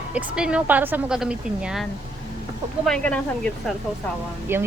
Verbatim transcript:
Explain mo para sa mo gagamitin yan. Pag kumain ka ng samgyupsal, sausawan. Yung